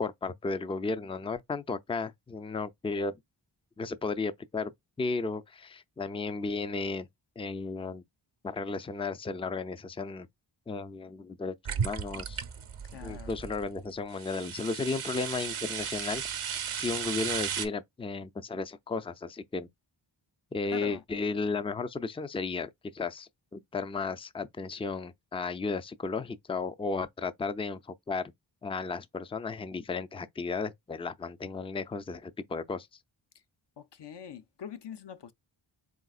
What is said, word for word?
por parte del gobierno, no tanto acá, sino que, que se podría aplicar, pero también viene eh, a relacionarse la Organización eh, de los Derechos Humanos, Claro. incluso la Organización Mundial de la Salud. Sería un problema internacional si un gobierno decidiera eh, empezar esas cosas, así que eh, Claro. eh, la mejor solución sería quizás dar más atención a ayuda psicológica o, o a tratar de enfocar a las personas en diferentes actividades que las mantengan lejos de ese tipo de cosas. Ok. Creo que tienes una postura